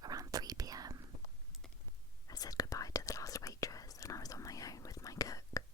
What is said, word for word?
around three p m. I said goodbye to the last waitress and I was on my own with my cook,